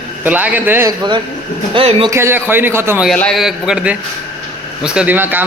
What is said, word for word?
तो ला के दे एक पकड़। ए मुखिया जो खैनी खत्म हो गया, ला के एक पकड़ दे, उसका दिमाग काम